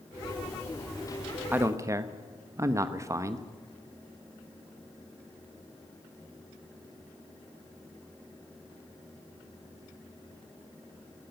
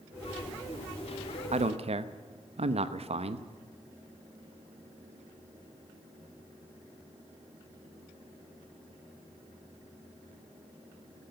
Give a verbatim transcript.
I don't care. I'm not refined.